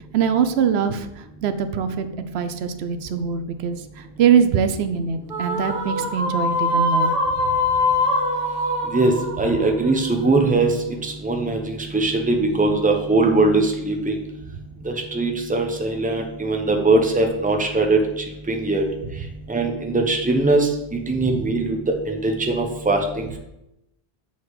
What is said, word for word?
And I also love that the Prophet advised us to eat suhoor because there is blessing in it, and that makes me enjoy it even more. Yes, I agree. Subur has its own magic, especially because the whole world is sleeping. The streets are silent, even the birds have not started chirping yet. And in that stillness, eating a meal with the intention of fasting